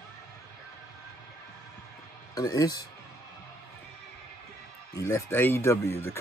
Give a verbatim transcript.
And it is. He left A E W. The